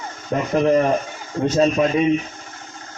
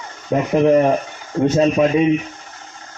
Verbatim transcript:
doctor Vishal Patil,